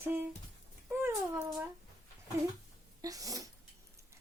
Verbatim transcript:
Uy, বাবা বাবা